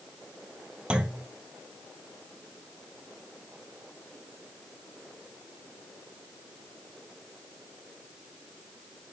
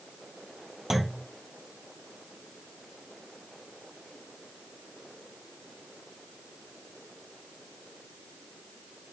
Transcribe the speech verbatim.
(no speech)